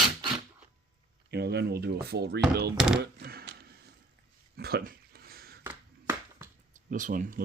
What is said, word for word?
you know, then we'll do a full rebuild to it. But this one